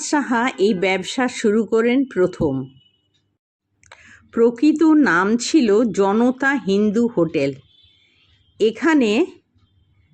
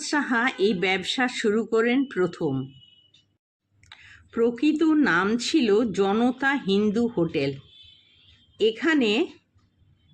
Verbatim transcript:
সাহা এই ব্যবসা শুরু করেন প্রথম। প্রকৃত নাম ছিল জনতা হিন্দু হোটেল। এখানে